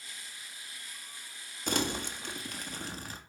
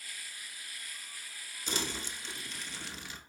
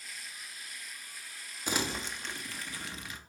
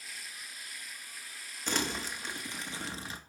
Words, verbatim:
(no speech)